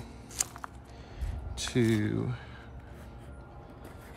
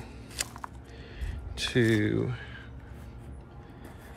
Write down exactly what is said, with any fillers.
to